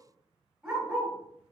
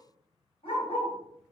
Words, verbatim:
(no speech)